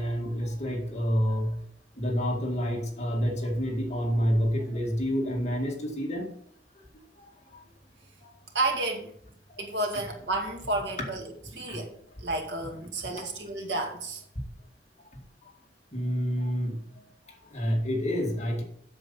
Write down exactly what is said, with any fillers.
and just like uh, the Northern Lights, uh, that's definitely on my bucket list. Do you uh, manage to see them? I did. It was an unforgettable experience, like a celestial dance. Mm, uh, it is. I,